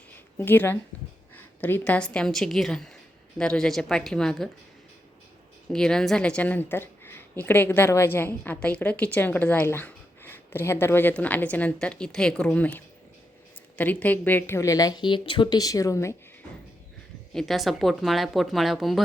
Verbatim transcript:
गिरण. तर इथं असते आमची गिरण दरवाजाच्या पाठीमागं. गिरण झाल्याच्या नंतर इकडे एक दरवाजा आहे. आता इकडं किचनकडे जायला. तर ह्या दरवाजातून आल्याच्या नंतर इथं एक रूम आहे. तर इथं एक बेड ठेवलेला आहे. ही एक छोटीशी रूम आहे. इथं असा पोटमाळा आहे. पोटमाळ्यावर पण